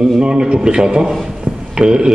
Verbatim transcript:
Non è pubblicata. Eh,